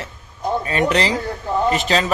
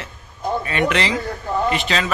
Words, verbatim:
entering stand by